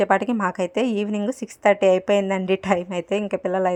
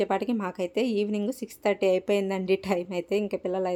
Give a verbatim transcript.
వచ్చేపాటికి మాకైతే evening six thirty అయిపోయిందండి టైం అయితే. ఇంకా పిల్లలు